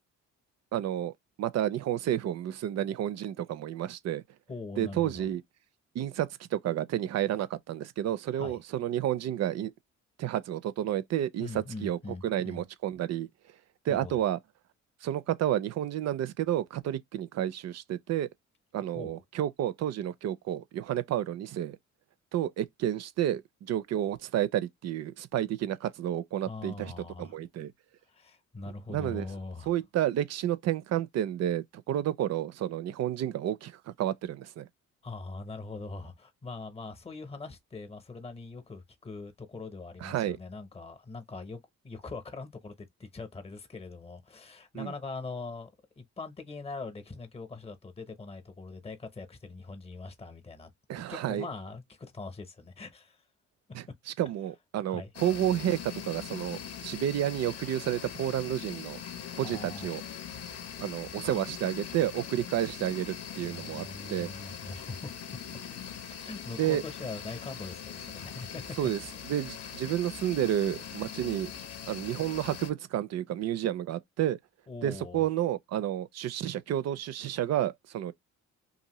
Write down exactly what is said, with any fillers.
あの、また日本政府を結んだ日本人とかもいまして、おお、で、なるほど。当時、印刷機とかが手に入らなかったんですけど、それはい。をその日本人がい手はずを整えて、うん印刷機をうんうんうん。国内に持ち込んだり、で、なるほど。あとは、その方は日本人なんですけど、カトリックに改宗してて、あほう。の、教皇、当時の教皇、ヨハネ・パウロにせい世と謁見して状況を伝えたりっていうスパイ的な活動を行っていた人とかあもいて、あ、なるほなので、そど。そういった歴史の転換点で、ところどころ、その日本人が大きく関わってるんですね。ああ、なるほど。まあまあ、そういう話って、まあ、それなりによく聞くところではありまはい。すよね。なんか、なんかよく、よくわからんところでって言っちゃうとあれですけれども、うん。なかなか、あの、一般的に習う歴史の教科書だと出てこないところで大活躍してる日本人いました、みたいな。結構、はい。まあ、聞くと楽しいですよね。しかも、あの、はい。皇后陛下とかが、その、シベリアに抑留されたポーランド人の孤児たちを、ああの、お世話してあげて、送り返してあげるっていうのもあって、もう向こうで、としては大感動ですよね、それね。そうです。で、じ自分の住んでる町にあの日本の博物館というかミュージアムがあって、おで、そこお、の、あの出資者、共同出資者がその